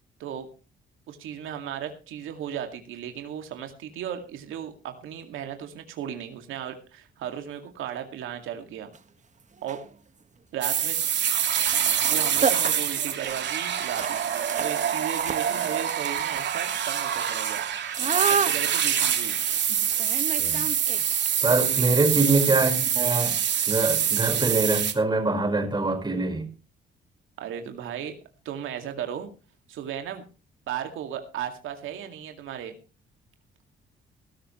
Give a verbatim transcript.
तो उस चीज़ में हमारा चीज़ें हो जाती थी, लेकिन वो समझती थी और इसलिए वो अपनी मेहनत उसने छोड़ी नहीं। उसने हर हर रोज़ मेरे को काढ़ा पिलाना चालू किया, और रात में वो हमेशा मेरे को उल्टी करवा के पिलाती। तो इस चीज़ें की वजह से मेरे शरीर में ऐसा कम होता चला गया। सबसे पहले तो बीपी हुई। पर मेरे चीज में क्या है, मैं घर पे नहीं रहता, मैं बाहर रहता हूँ अकेले ही। अरे तो भाई, तुम ऐसा करो, सुबह ना पार्क होगा आसपास, है या नहीं है तुम्हारे?